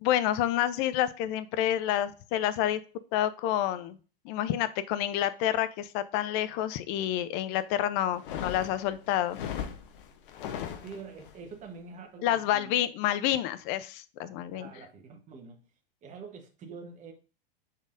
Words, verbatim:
Bueno, son unas islas que siempre las, se las ha disputado con, imagínate, con Inglaterra que está tan lejos y e Inglaterra no, no las ha soltado. Sí, eso también es algo Las que Balvi- Malvinas, es las Malvinas. la- las Islas Malvinas, es algo que sí yo he